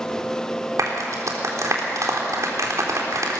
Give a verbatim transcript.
(no speech)